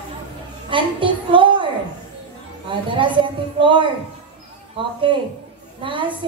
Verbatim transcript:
Anti-floor. Ah, dara si anti-floor. Okay. Nasa